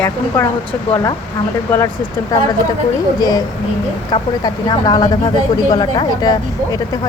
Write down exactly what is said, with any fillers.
এখন করা হচ্ছে গলা। আমাদের গলার সিস্টেমটা আমরা যেটা করি যে কাপড়ে কাটি না, আমরা আলাদাভাবে করি গলাটা। এটা এটাতে